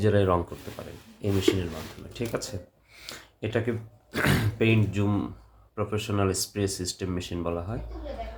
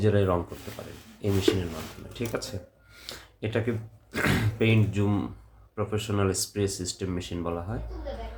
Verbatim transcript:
নিজেরাই রং করতে পারেন এই মেশিনের মাধ্যমে। ঠিক আছে, এটাকে paint zoom professional spray system machine বলা হয়।